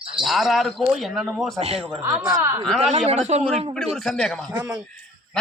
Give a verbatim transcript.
யாராருக்கோ என்னென்னமோ சந்தேகம் வருது. ஆனால் எவனுக்கு ஒரு இப்படி ஒரு சந்தேகமா?